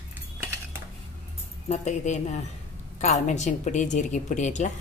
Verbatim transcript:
ಮತ್ತು ಇದೇನು ಕಾಳು ಮೆಣಸಿನ ಪುಡಿ ಜೀರಿಗೆ ಪುಡಿ ಐತಲ್ಲ